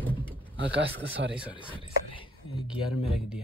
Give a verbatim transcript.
आकाश का sorry sorry sorry sorry gear में रख दिया।